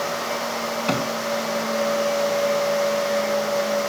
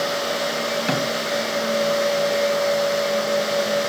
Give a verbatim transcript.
(no speech)